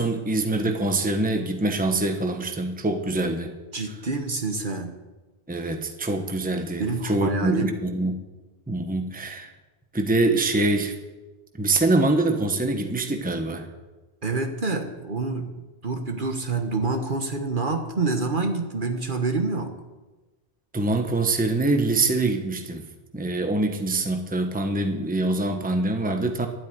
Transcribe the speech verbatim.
İzmir'de konserine gitme şansı yakalamıştım. Çok güzeldi. Ciddi misin sen? Evet, çok güzeldi. Benim hep Çok hayalim. Hı hı. Bir de şey, bir sene Manga'da konserine gitmiştik galiba. Evet de onu dur bir dur sen Duman konserini ne yaptın? Ne zaman gittin? Benim hiç haberim yok. Duman konserine lisede gitmiştim. Ee, on ikinci sınıfta pandemi, e, o zaman pandemi vardı. Tam